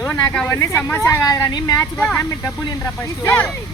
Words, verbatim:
నాకు అవన్నీ సమస్య కాదురా, నీ మ్యాచ్ కొట్టినా మీరు డబ్బులు ఇంద్రా ఫస్ట్.